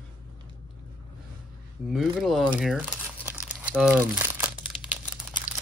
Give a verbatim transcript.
moving along here. Um,